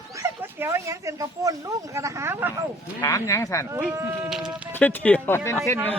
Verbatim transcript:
ก๋วยเตี๋ยวยังเส้นกระปุนลุงกระหาเบาถามยังสันอุ้ยก๋วยเตี๋ยวเป็นเส้น